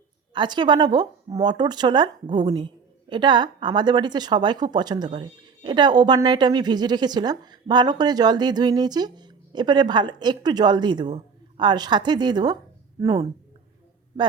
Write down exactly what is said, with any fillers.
আজকে বানাবো মটর ছোলার ঘুগনি। এটা আমাদের বাড়িতে সবাই খুব পছন্দ করে। এটা ওভারনাইট আমি ভিজিয়ে রেখেছিলাম, ভালো করে জল দিয়ে ধুয়ে নিয়েছি। এবারে ভালো একটু জল দিয়ে দেবো আর সাথে দিয়ে দেবো নুন।